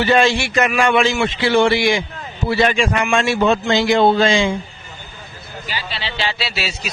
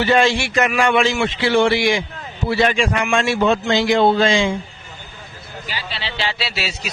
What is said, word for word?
पूजा ही करना बड़ी मुश्किल हो रही है। पूजा के सामान ही बहुत महंगे हो गए हैं। क्या कहना चाहते हैं देश की